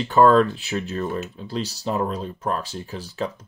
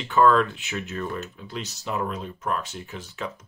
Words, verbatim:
card should you, or at least it's not a really a proxy because it's got the